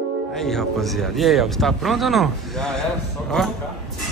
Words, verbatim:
Aí, rapaziada. E aí, Elvis, tá pronto ou não? Já é, só colocar.